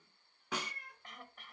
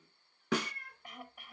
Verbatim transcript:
(no speech)